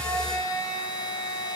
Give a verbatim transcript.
(no speech)